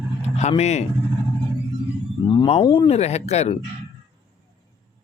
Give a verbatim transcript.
हमें मौन रहकर